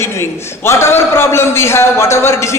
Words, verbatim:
continuing. Whatever problem we have, whatever difficulty